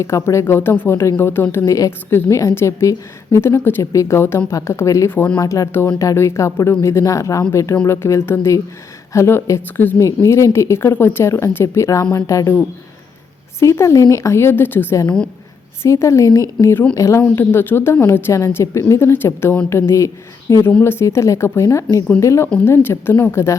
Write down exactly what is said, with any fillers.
ఇక అప్పుడే Gautam phone ring అవుతూ ఉంటుంది. ఎక్స్క్యూజ్ మీ అని చెప్పి మిథునకు చెప్పి గౌతమ్ పక్కకు వెళ్ళి ఫోన్ మాట్లాడుతూ ఉంటాడు. ఇక అప్పుడు మిథున రామ్ బెడ్రూమ్లోకి వెళ్తుంది. హలో ఎక్స్క్యూజ్ మీ, మీరేంటి ఇక్కడికి వచ్చారు అని చెప్పి రామ్ అంటాడు. సీత లేని అయోధ్య చూశాను, సీత లేని నీ రూమ్ ఎలా ఉంటుందో చూద్దామని వచ్చానని చెప్పి మిథున చెప్తూ ఉంటుంది. నీ రూమ్లో సీత లేకపోయినా నీ గుండెల్లో ఉందని చెప్తున్నావు కదా,